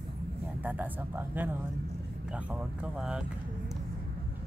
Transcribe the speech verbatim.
Yan, tataas ang paa, ganon. Kakawag-kawag.